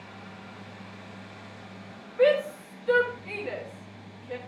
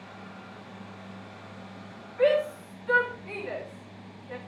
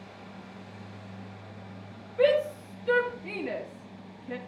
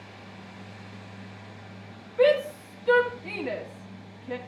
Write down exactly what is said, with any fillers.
Mister Penis.